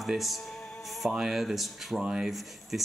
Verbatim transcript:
this fire, this drive, this